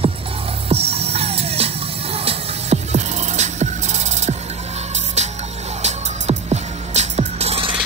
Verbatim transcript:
(no speech)